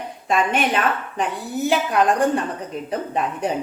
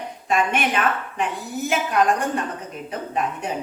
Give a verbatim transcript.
തന്നെയല്ല നല്ല കളറും നമുക്ക് കിട്ടും. ഇത് കണ്ടോ.